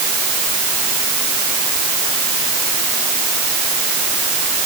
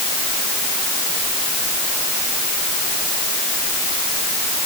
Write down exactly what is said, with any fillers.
(no speech)